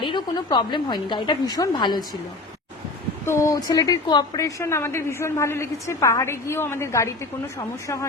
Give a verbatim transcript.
গাড়িরও কোনো প্রবলেম হয়নি, গাড়িটা ভীষণ ভালো ছিল। তো ছেলেটির কোঅপারেশন আমাদের ভীষণ ভালো লেগেছে, পাহাড়ে গিয়েও আমাদের গাড়িতে কোনো সমস্যা হয়